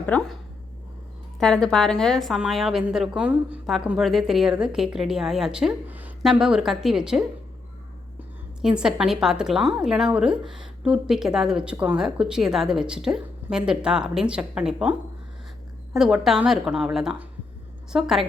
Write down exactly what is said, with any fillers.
அப்புறம் திறந்து பாருங்கள், செமையாக வெந்திருக்கும். பார்க்கும் பொழுதே தெரியறது கேக் ரெடி ஆயாச்சு. நம்ம ஒரு கத்தி வச்சு இன்சர்ட் பண்ணி பார்த்துக்கலாம். இல்லைனா ஒரு டூத் பிக் ஏதாவது வச்சுக்கோங்க, குச்சி ஏதாவது வச்சுட்டு வெந்துட்டா அப்படின்னு செக் பண்ணிப்போம். அது ஒட்டாமல் இருக்கணும், அவ்வளோதான். So correct